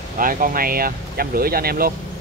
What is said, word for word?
Rồi con này trăm rưỡi cho anh em luôn.